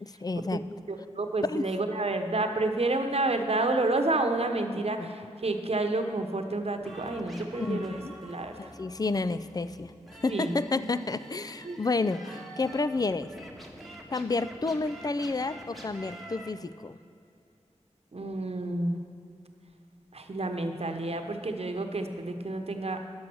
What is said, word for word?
Porque Exacto. yo digo, pues, si le digo la verdad, prefiere una verdad dolorosa o una mentira que que a él lo conforte un ratico. Ay, no, yo prefiero eso, Ujú. la verdad. Así, sin anestesia. Sí. Bueno, ¿qué prefieres? ¿Cambiar tu mentalidad o cambiar tu físico? Mm, ay, la mentalidad, porque yo digo que después de que uno tenga